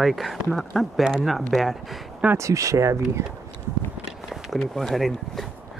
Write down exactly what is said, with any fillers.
Like, not, not bad, not bad. Not too shabby. I'm gonna go ahead and